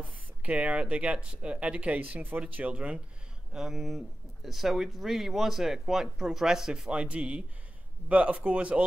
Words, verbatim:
care, they get uh, education for the children. Um, so it really was a quite progressive idea, but of course